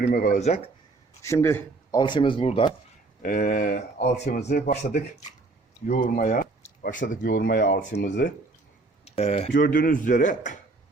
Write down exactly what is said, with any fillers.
bölümü kalacak. Şimdi alçımız burada. Ee, alçımızı başladık yoğurmaya. Başladık yoğurmaya alçımızı. Ee, gördüğünüz üzere